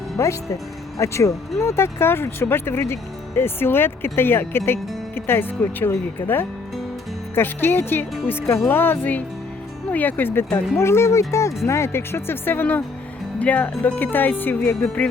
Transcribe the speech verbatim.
Бачите? А чого? Ну так кажуть, що бачите, вроді силует китая, китай, китайського чоловіка, да? В кашкеті, узькоглазий, ну якось би так. Можливо і так, знаєте, якщо це все воно для, до китайців якби